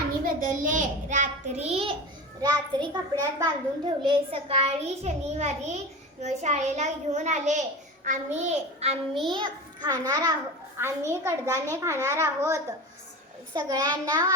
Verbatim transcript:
पाणी बदलले, रात्री रात्री कपड्यात बांधून ठेवले, सकाळी शनिवारी शाळेला घेऊन आले. आम्ही आम्ही खाणार आहोत आम्ही कडधान्य खाणार आहोत. सगळ्यांना